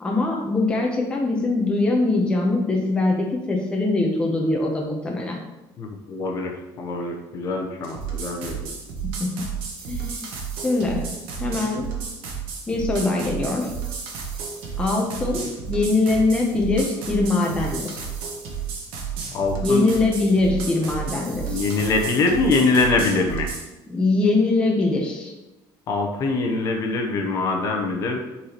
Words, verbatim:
Ama bu gerçekten bizim duyamayacağımız desibeldeki seslerin de yutulduğu bir oda muhtemelen. Hı, olabilir, olabilir. Güzelmiş ama, güzel bir yapı. Şimdi hemen bir soru daha geliyor. Altın yenilenebilir bir madendir. Altın. Yenilebilir bir madendir. Yenilebilir mi, yenilenebilir mi? Yenilebilir. Altın yenilebilir bir maden midir?